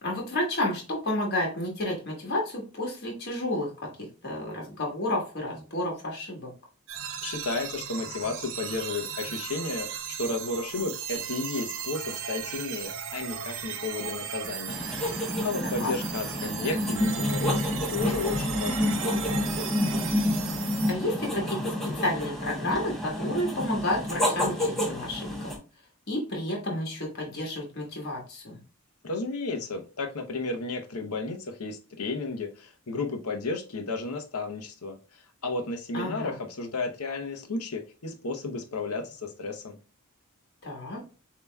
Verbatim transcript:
А вот врачам что помогает не терять мотивацию после тяжелых каких-то разговоров и разборов ошибок? Считается, что мотивацию поддерживает ощущение, что разбор ошибок — это и есть способ стать сильнее, а никак не повод для наказания. А вот поддержка от коллег и видения тоже очень важно. А есть ли какие-то специальные программы, которые помогают врачам учиться на ошибках и при этом еще и поддерживать мотивацию? Разумеется, так, например, в некоторых больницах есть тренинги, группы поддержки и даже наставничество. А вот на семинарах Ага, обсуждают реальные случаи и способы справляться со стрессом. так.